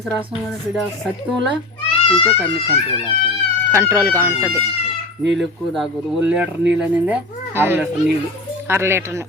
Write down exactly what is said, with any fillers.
రాష్ట్రంలో సత్యంలో ఇంకా కన్నీ కంట్రోల్ అవుతుంది, కంట్రోల్గా ఉంటుంది. నీళ్ళు ఎక్కువ తాగదు. ఒక లీటర్ నీళ్ళు అనేది అర లీటర్ నీళ్ళు అర లీటర్